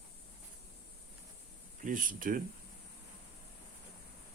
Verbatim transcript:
Listen to